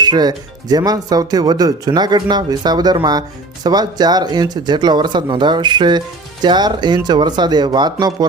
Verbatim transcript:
છે, જેમાં સૌથી વધુ જૂનાગઢના વિસાવદરમાં સવા ચાર ઇંચ જેટલો વરસાદ નોંધાયો છે। ચાર ઇંચ વરસાદે વાતનો